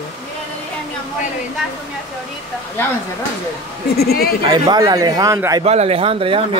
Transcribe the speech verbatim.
Mira, le dije a mi amor, el caso me hace ahorita. Ya va a encerrarse. Ahí va la Alejandra, ahí va la Alejandra, ya mira.